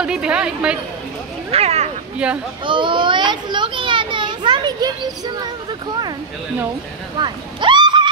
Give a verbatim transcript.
Deep behind, mate. Yeah. Oh, it's looking at us. Mommy, give you some of the corn. No. Why?